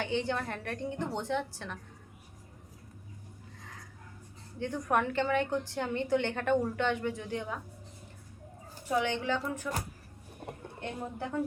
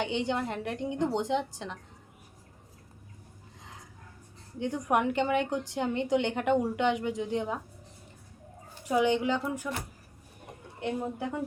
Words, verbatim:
এই যে আমার হ্যান্ডরাইটিং কিন্তু বোঝা যাচ্ছে না, যেহেতু ফ্রন্ট ক্যামেরায় করছি আমি, তো লেখাটা উল্টো আসবে যদিও বা। চলো এগুলো এখন সব এর মধ্যে এখন